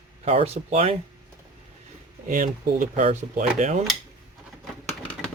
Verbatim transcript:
power supply and pull the power supply down.